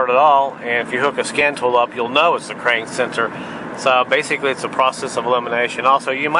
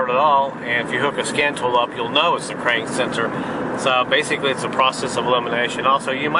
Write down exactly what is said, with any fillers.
at all, and if you hook a scan tool up, you'll know it's the crank sensor. So basically it's a process of elimination. Also, you might